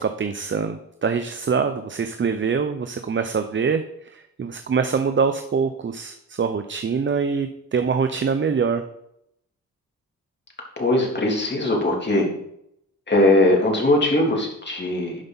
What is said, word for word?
ficar pensando. Tá registrado, você escreveu, você começa a ver, e você começa a mudar aos poucos sua rotina e ter uma rotina melhor. Pois, preciso, porque, eh, um dos motivos de